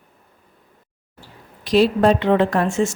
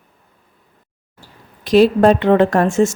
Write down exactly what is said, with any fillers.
cake பேட்டரோட consistency